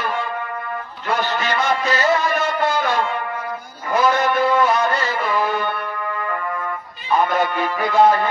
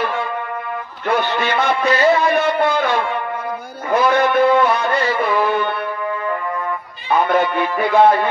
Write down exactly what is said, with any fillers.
জ্যোষ্ঠী মাসে আলো করো ঘর দুয়ারে গো আমরা গীত গাই।